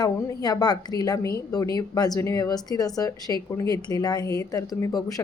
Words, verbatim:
लावून ह्या भाकरीला मी दोन्ही बाजूने व्यवस्थित असं शेकून घेतलेलं आहे. तर तुम्ही बघू शकता